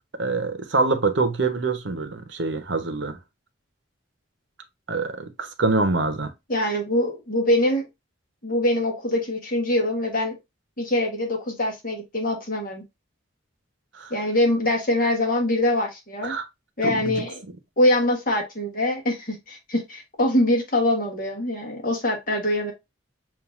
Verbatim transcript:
Ee, salla pati okuyabiliyorsun bölüm şeyi hazırlığı. Ee, Kıskanıyorum bazen. Yani bu bu benim bu benim okuldaki üçüncü yılım ve ben bir kere bile dokuz dersine gittiğimi hatırlamıyorum. Yani benim derslerim her zaman birde başlıyor. Ve Çok yani gıcıksın. uyanma saatinde on bir falan oluyor. Yani o saatlerde uyanıp